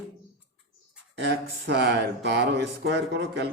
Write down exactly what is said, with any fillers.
এক চার, তো আরো স্কোয়ার করো,